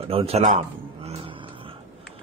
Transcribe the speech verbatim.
daun salam.